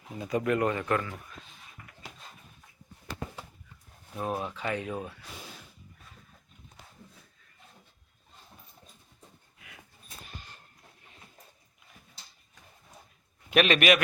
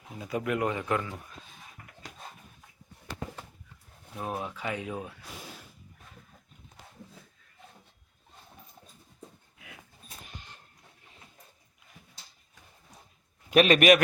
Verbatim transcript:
એને તબેલો છે ઘરનો. જો ખાઈ જો કેટલી બે